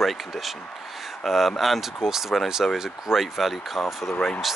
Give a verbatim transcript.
great condition. Um, and of course the Renault Zoe is a great value car for the range